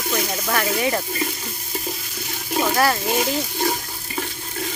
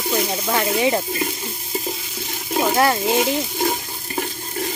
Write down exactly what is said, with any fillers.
పోయినాడు బాగా వేడి వస్తుంది పొగ వేడి